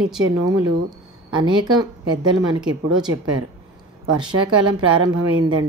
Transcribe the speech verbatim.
ఇచ్చే నోములు అనేక పెద్దలు మనకి ఎప్పుడో చెప్పారు. వర్షాకాలం ప్రారంభమైందంటే